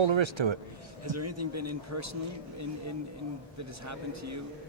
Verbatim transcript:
All there is to it. Has there anything been in personally in, in, in that has happened to you